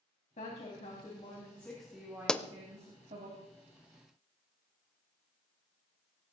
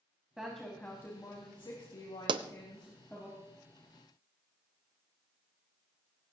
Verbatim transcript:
Sancho counted more than sixty wineskins of